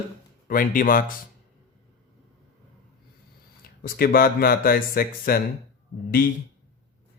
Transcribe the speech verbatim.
Twenty marks. उसके बाद में आता है सेक्शन डी,